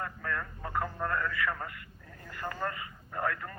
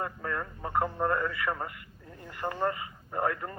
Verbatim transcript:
etmeyen makamlara erişemez. İnsanlar aydınlık